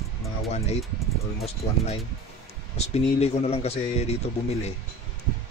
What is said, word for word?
mga one eight, almost one nine. Mas pinili ko na lang kasi dito bumili